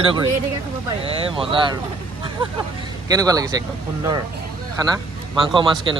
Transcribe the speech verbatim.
এই মজা আৰু কেনেকুৱা লাগিছে একদম সুন্দৰ খানা মাংস মাছ কেনেকুৱা